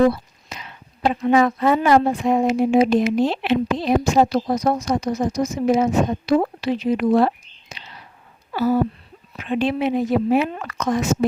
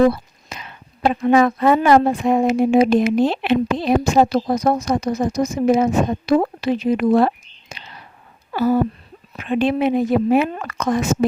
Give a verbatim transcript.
Perkenalkan, nama saya Leni Nurdiani, N P M satu nol satu satu sembilan satu tujuh dua, um, Prodi Manajemen kelas B.